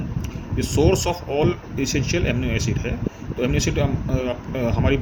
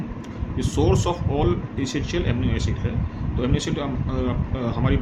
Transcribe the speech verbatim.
ये source of all essential amino acid है। तो एमिनो एसिड हम, हमारी